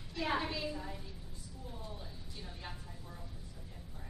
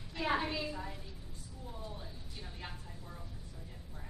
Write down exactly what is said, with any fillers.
Yeah, I mean, anxiety from school and, you know, the outside world is so different.